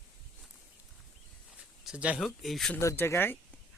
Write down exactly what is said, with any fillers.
যাই হোক, এই সুন্দর জায়গায়